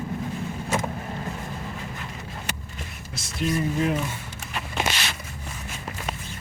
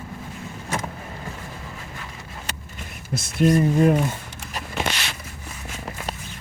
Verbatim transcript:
The steering wheel